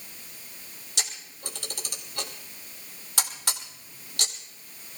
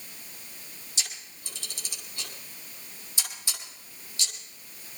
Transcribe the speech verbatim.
(no speech)